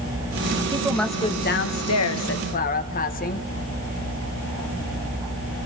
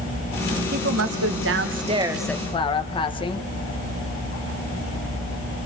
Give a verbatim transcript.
People must be downstairs, said Clara, passing.